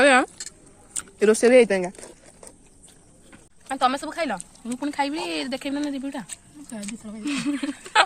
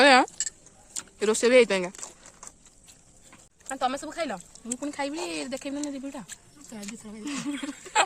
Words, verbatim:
হ্যাঁ ରୋଷେଇ ହେଇଥାଙ୍କା ତମେ ସବୁ ଖାଇଲ ମୁଁ ପୁଣି ଖାଇବି ଦେଖେଇବି ନା ରିଭ୍ୟୁଟା